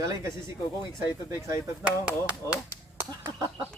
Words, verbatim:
Galing kasi si Kukong excited na excited na. Oh, oh.